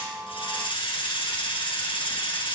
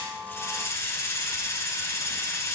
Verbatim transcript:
(no speech)